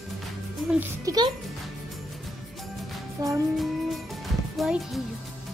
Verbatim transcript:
one sticker from right here.